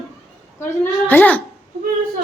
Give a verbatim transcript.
Hala.